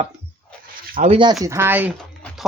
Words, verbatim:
เอาวิญญาณสีไทย